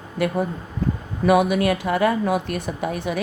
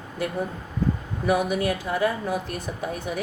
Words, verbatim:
देखो नौ दूनी अठारह, नौ तीय सत्ताईस और